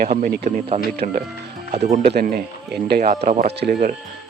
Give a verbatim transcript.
സ്നേഹം എനിക്ക് നീ തന്നിട്ടുണ്ട്. അതുകൊണ്ട് തന്നെ എൻ്റെ യാത്ര പറച്ചിലുകൾ